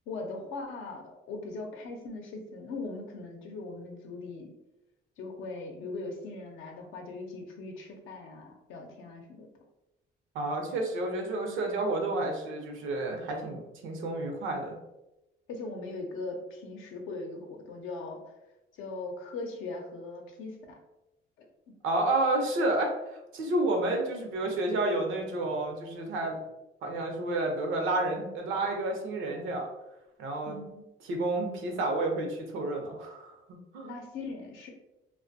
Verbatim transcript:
我的话，我比较开心的事情，那我们可能就是我们组里就会，如果有新人来的话，就一起出去吃饭呀、聊天啊什么的。啊，确实，我觉得这种社交活动还是就是还挺轻松愉快的。而且我们有一个平时会有一个活动叫叫科学和披萨。啊啊，是，哎，其实我们就是比如学校有那种，就是他好像是为了比如说拉人呃拉一个新人这样，然后嗯，提供披萨，我也会去凑热闹。拉新人是。